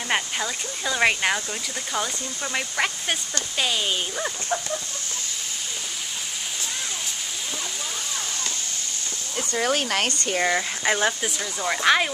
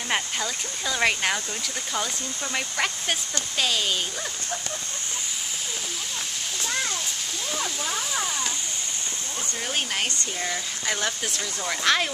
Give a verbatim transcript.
I'm at Pelican Hill right now, going to the Coliseum for my breakfast buffet. Look! It's really nice here. I love this resort. I